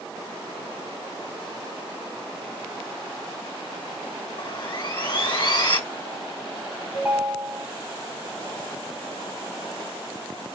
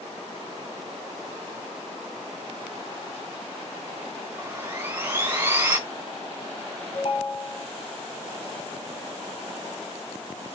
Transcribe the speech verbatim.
(no speech)